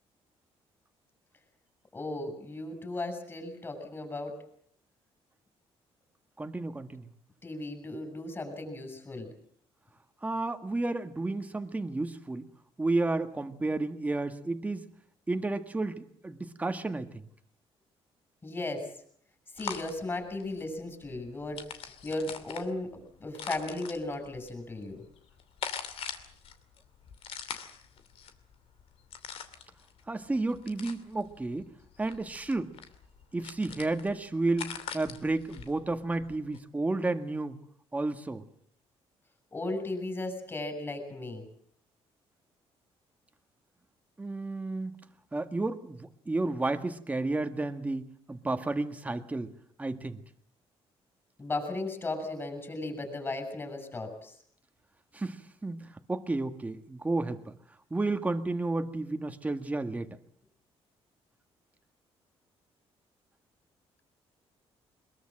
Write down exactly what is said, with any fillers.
Oh, you two are still talking about Continue, continue. T V. Do, do something useful. Uh, we are doing something useful. We are comparing ears. It is intellectual d- discussion, I think. Yes. See, your smart T V listens to you. Your your own family will not listen to you. Uh, see your T V, okay, and shoo. If she heard that, she will uh, break both of my T Vs, old and new, also. Old T Vs are scared like me. Mm, uh, your your wife is scarier than the buffering cycle, I think. Buffering stops eventually, but the wife never stops. Okay, okay, go help her. We'll continue our T V nostalgia later.